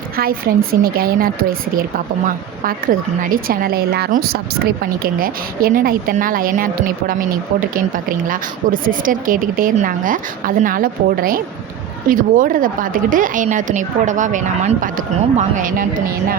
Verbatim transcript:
Hi friends, இன்றைக்கி ஐயனார் துறை serial பார்ப்போமா? பார்க்குறதுக்கு முன்னாடி சேனலை எல்லோரும் சப்ஸ்கிரைப் பண்ணிக்கோங்க. என்னடா இத்தனை நாள் ஐயனார் துணை போடாமல் இன்றைக்கி போட்டிருக்கேன்னு பார்க்குறீங்களா? ஒரு சிஸ்டர் கேட்டுக்கிட்டே இருந்தாங்க, அதனால் போடுறேன். இது ஓடுறதை பார்த்துக்கிட்டு ஐயனார் துணை போடவா வேணாமான்னு பார்த்துக்குவோம். வாங்க ஐயனார் துணை என்ன